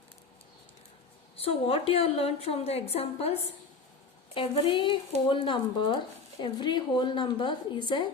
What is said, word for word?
So what you have learned from the examples? Every whole number, every whole number is a